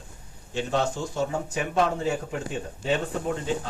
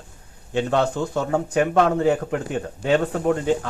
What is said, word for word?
N Vasu സ്വർണം ചെമ്പാണെന്ന് രേഖപ്പെടുത്തിയത് ദേവസ്വം ബോർഡിന്റെ